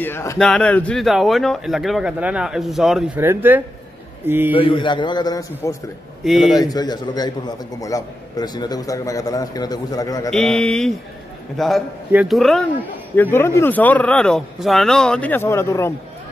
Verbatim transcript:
Yeah. Nada, nada, el chili estaba bueno, la crema catalana es un sabor diferente y... Pero la crema catalana es un postre, y... es lo que ha dicho ella, solo que ahí pues lo hacen como helado. Pero si no te gusta la crema catalana es que no te gusta la crema catalana. Y... ¿Qué tal? Y el turrón, y el turrón tiene un sabor raro, o sea, no, no tenía sabor a turrón.